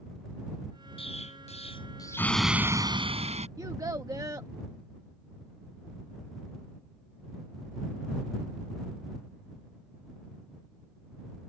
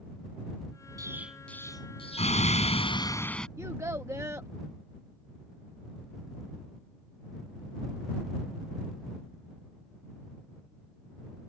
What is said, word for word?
You go, girl.